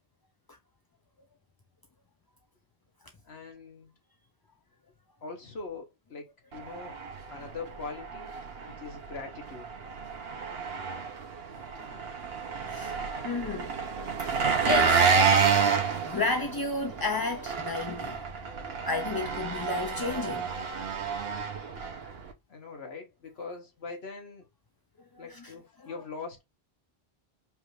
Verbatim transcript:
And also, like, you know, another quality which is gratitude. Mm. Yes. Gratitude at ninety. I think it could be life changing. I know, right? Because by then, like, you've you've lost